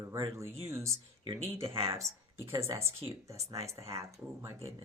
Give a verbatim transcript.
readily use your need to haves because that's cute. That's nice to have. Oh my goodness.